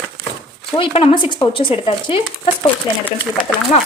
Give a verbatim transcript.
So இப்போ நம்ம six pouches எடுத்தாச்சு. ஃபஸ்ட் பவுச்சில் என்ன இருக்குன்னு சொல்லி பார்த்துலாங்களா?